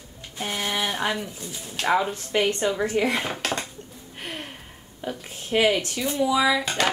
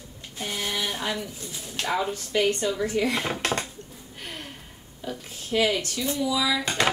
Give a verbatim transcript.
And I'm out of space over here. Okay, two more. That's